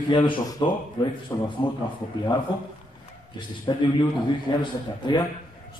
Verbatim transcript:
δύο χιλιάδες οκτώ προήχθη στο βαθμό του Ναυκοπλιάρχου και στις πέντε Ιουλίου του δύο χιλιάδες δεκατρία